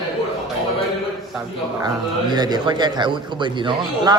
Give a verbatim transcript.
ตามทีมอ่านี่แหละเดี๋ยวค่อยแก้ไขอาวุธเข้าไปทีเนาะ